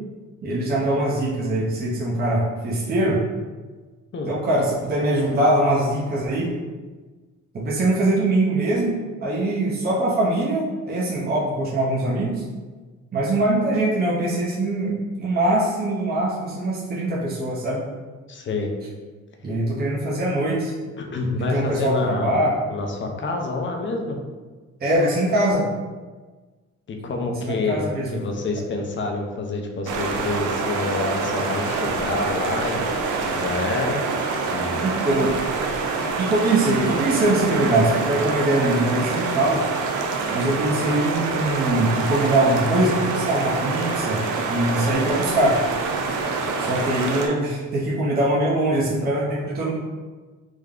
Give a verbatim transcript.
Ele já me dá umas dicas aí, eu sei que você é um cara festeiro. Hum. Então, cara, se puder me ajudar, dar umas dicas aí. Eu pensei em fazer domingo mesmo, aí só pra família, aí assim, óbvio, vou chamar alguns amigos, mas não vai muita gente, né? Eu pensei assim, no máximo, no máximo, assim, umas trinta pessoas, sabe? Sei. E aí tô querendo fazer à noite, porque Vai tem um fazer pessoal que na, trabalha. na sua casa lá mesmo? É, vai ser em casa, E vai como ser lá em casa que, que mesmo. vocês pensaram em fazer, tipo assim, coisa assim, um negócio só pra chegar lá e já era? Então, o que eu pensei? Eu tô pensando se verdade, se eu ter uma ideia de negócio e tal, mas eu pensei em convidar alguma coisa, sei lá, uma pizza, e sair pra buscar. Só que aí eu ter que convidar uma meio longe, assim, pra dentro de todo